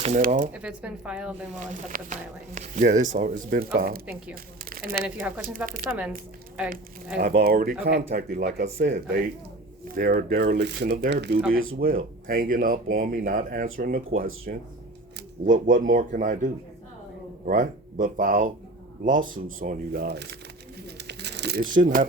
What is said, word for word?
At all? If it's been filed, then we'll accept the filing. Yeah, it's all, it's been filed. Okay, thank you. And then if you have questions about the summons, I, I I've already okay. contacted. Like I said, they they're a dereliction of their duty okay. as well. Hanging up on me, not answering the question. What what more can I do, right? But file lawsuits on you guys. It shouldn't have.